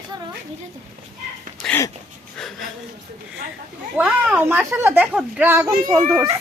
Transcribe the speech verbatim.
Wow মাশাআল্লাহ দেখো dragon ফল ধরছে।